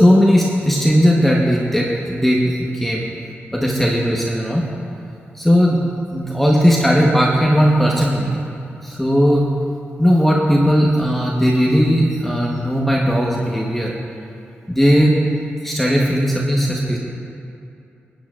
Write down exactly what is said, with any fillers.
so many strangers that day that they came for the celebration and all. So all they started barking at one person only. So you know what people uh, they really uh, know my dog's behavior. They started feeling something suspicious.